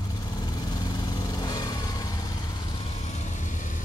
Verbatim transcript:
(no speech)